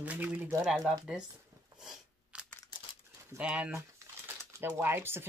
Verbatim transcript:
Really, really good. I love this. Then the wipes,